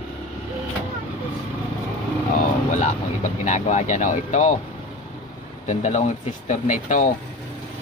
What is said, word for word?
Oh, wala akong ibang ginagawa dyan. Oh, ito. Itong dalawang resistor na ito.